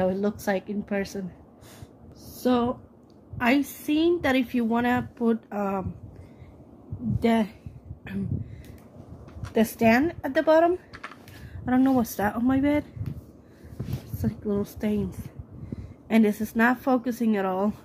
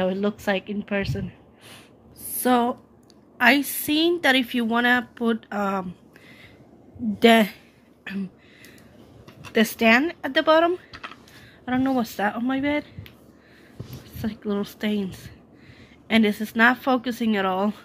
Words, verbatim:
how it looks like in person. So I seen that if you want to put um, the the stand at the bottom, I don't know what's that on my bed. It's like little stains, and this is not focusing at all.